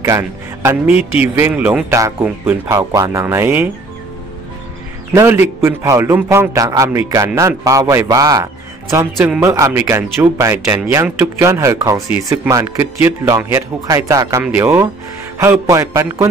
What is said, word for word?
กันอันมีตีเว้งหลงตากุงปืนเผากว่านางไหนเนื้อลิกปืนเผาลุ่มพ้องต่างอเมริกันนั่นป้าไว้ว่าจอมจึงเมื่ออเมริกันจูไบเดนยังทุกย้อนเฮอของสีซึกมันกึดยึดลองเฮ็ดหุกไข่จากกำเดียวเฮอปล่อยปันก้น